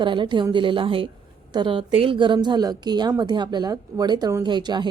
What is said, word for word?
करायला ठेवून दिलेलं आहे. तर तेल गरम झालं की यामध्ये आपल्याला वडे तळून घ्यायचे आहेत.